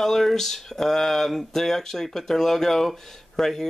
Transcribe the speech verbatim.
colors. Um, they actually put their logo right here.